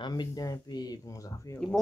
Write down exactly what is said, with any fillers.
Amit dan pi bon affaire.